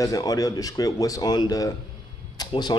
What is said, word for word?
As an audio, the script, what's on the, what's on